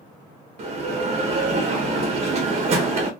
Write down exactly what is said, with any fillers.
(no speech)